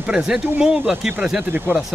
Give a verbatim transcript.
Presente, o mundo aqui presente de coração.